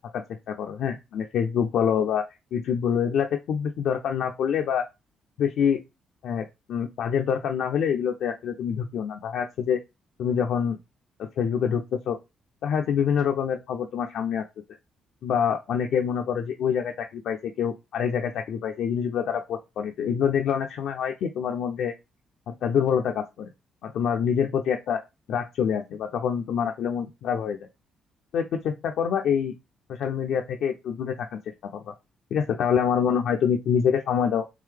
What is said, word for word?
থাকার চেষ্টা করো। হ্যাঁ, মানে ফেসবুক বলো বা ইউটিউব বলো, এগুলাতে খুব বেশি দরকার না পড়লে বা বেশি আহ, উম, কাজের দরকার না হলে এগুলোতে আসলে তুমি ঢুকিও না। দেখা যাচ্ছে যে তুমি যখন ফেসবুকে ঢুকতেছো, দেখা যাচ্ছে বিভিন্ন রকমের খবর তোমার সামনে আসতেছে, বা অনেকে মনে করো যে ওই জায়গায় চাকরি পাইছে, কেউ আরেক জায়গায় চাকরি পাইছে, এই জিনিসগুলো তারা পোস্ট করে। তো এগুলো দেখলে অনেক সময় হয় কি, তোমার মধ্যে একটা দুর্বলতা কাজ করে, বা তোমার নিজের প্রতি একটা রাগ চলে আসে, বা তখন তোমার আসলে মন খারাপ হয়ে যায়। তো একটু চেষ্টা করবা এই সোশ্যাল মিডিয়া থেকে একটু দূরে থাকার চেষ্টা করবা। ঠিক আছে, তাহলে আমার মনে হয় তুমি একটু নিজেকে সময় দাও,